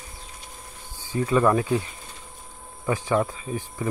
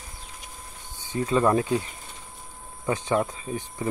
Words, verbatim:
seat लगाने के पश्चात इस